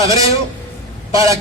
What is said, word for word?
agrego para